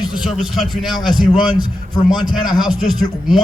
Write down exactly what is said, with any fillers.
to serve his country now as he runs for Montana House District one.